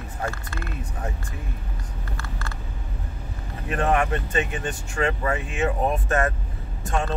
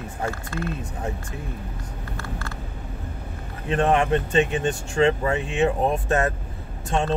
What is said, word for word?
I tease, I tease. You know, I've been taking this trip right here off that tunnel.